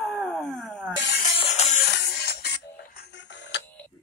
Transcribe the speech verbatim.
(no speech)